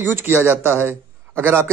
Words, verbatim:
Use किया जाता है। अगर आपके